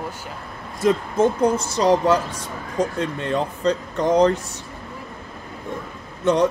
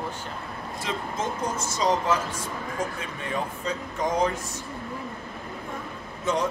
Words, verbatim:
Bullshit. The bubbles are what's putting me off it, guys. Like,